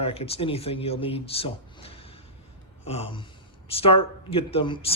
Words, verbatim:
brackets, anything you'll need. So um, start, get them